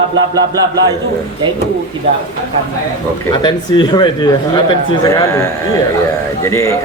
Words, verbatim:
bla bla bla bla itu ya itu tidak akan okay. Atensi dia, atensi sekali. Iya, iya. Jadi